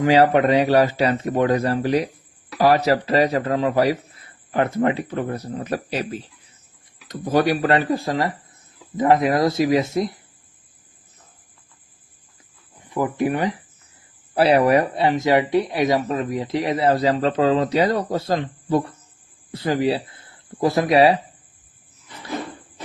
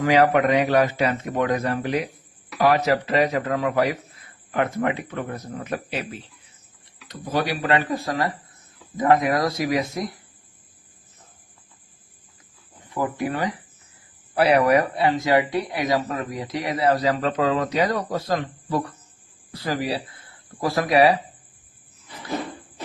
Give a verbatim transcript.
हम यहाँ पढ़ रहे हैं क्लास टेंथ के बोर्ड एग्जाम के लिए। आज चैप्टर है chapter number five arithmetic progression मतलब ए बी। तो बहुत इंपोर्टेंट क्वेश्चन है, ध्यान से तो सीबीएसई फोर्टीन में आया हुआ है, एनसीईआरटी एग्जाम्पल भी है। ठीक है, एग्जाम्पल प्रॉब्लम होती है जो क्वेश्चन बुक उसमें भी है। तो क्वेश्चन क्या है,